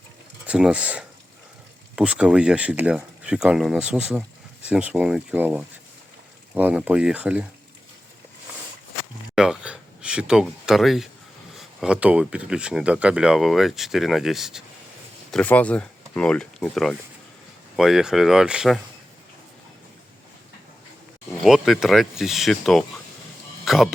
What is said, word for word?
Це у нас пусковий ящик для фекального насоса, семь с половиной киловатт. Ладно, поехали. Так, щиток второй готовый, подключенный до кабеля А В В четыре на десять. Три фазы, ноль, нейтраль. Поехали дальше. Вот и третий щиток.